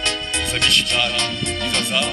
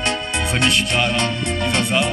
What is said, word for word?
Ze miśkami i za